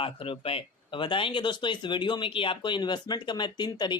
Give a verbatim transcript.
लाख रुपए। बताएंगे दोस्तों इस वीडियो में कि आपको इन्वेस्टमेंट का मैं तीन तरीके